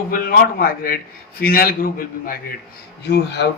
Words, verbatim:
will not migrate, phenyl group will be migrate. You have